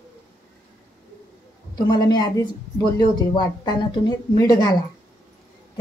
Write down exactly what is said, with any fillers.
तुम्हाला मी आधीच बोलले होते वाटताना तुम्ही मीठ घाला.